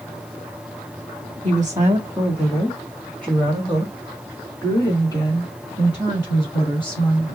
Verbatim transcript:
He was silent for a little, drew out a book, drew it in again, and turned to his brother, smiling.